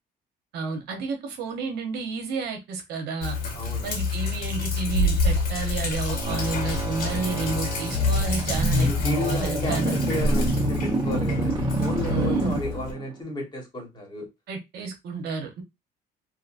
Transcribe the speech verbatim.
అవును. అదీ గాక ఫోనేంటంటే ఈజీ యాక్సెస్ కదా! మనకి అవునండి. టీవీ ఏంటి టీవీ పెట్టాలి, అది అవ్ అవును. ఆనిందాక ఉండాలి, రిమోట్ తీసుకోవాలి, ఛానెల్ ఇప్పుడు టీవీలో ఎక్కించుకోవాలి, మనకి ఛానెల్ కరెక్ట్‌గా నచ్చింది పెట్టుకోవాలి గదా! ఫోన్‌లో ఏముంది హ్మ్. వాడి వాళ్ళకి నచ్చింది పెట్టేసుకుంటున్నారు. పెట్టేసుకుంటారు.